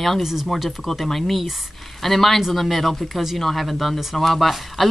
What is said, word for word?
My youngest is more difficult than my niece, and then mine's in the middle because, you know, I haven't done this in a while, but I